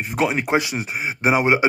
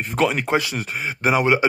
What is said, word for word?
If you've got any questions, then I will